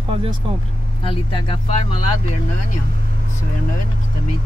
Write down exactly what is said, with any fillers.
fazer as compras. Ali tá a Gafarma lá do Hernani, ó. Seu Hernani, que também